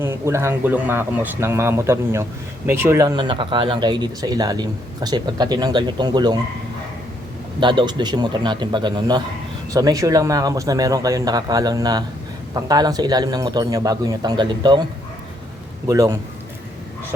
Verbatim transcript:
unahang gulong mga kamos ng mga motor nyo, make sure lang na nakakalang kayo dito sa ilalim, kasi pagka tinanggal nyo itong gulong, dadaos-dos yung motor natin pag ganun, no? So make sure lang mga kamos na meron kayong nakakalang na pangkalang sa ilalim ng motor nyo bago nyo tanggalin itong gulong.